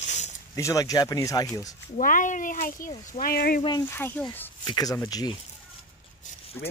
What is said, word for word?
These are like Japanese high heels. Why are they high heels? Why are you wearing high heels? Because I'm a G.